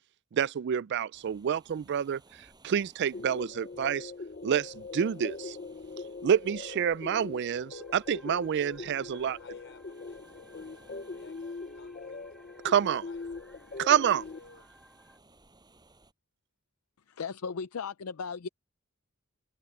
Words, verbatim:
That's what we're about. So welcome, brother. Please take Bella's advice. Let's do this. Let me share my wins. I think my win has a lot. Come on. Come on. That's what we're talking about.